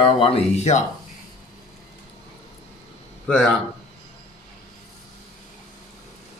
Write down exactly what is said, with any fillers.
然后往里一下，这样，